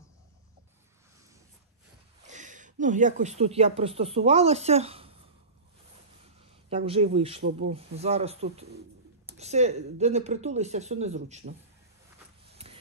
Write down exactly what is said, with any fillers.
Ну, якось тут я пристосувалася, так вже й вийшло, бо зараз тут все, де не притулися, все незручно.